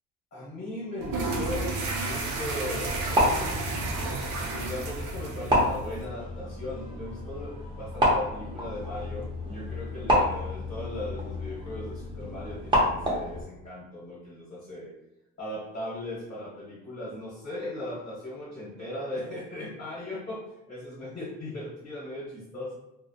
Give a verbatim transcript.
A mí me gustó este, una buena adaptación. Me gustó bastante la película de Mario. Yo creo que el, todos los videojuegos de Super Mario tienen ese, ese encanto, ¿no? Que les hace adaptables para películas. No sé, la adaptación ochentera de, de Mario, esa es medio divertida, medio chistosa.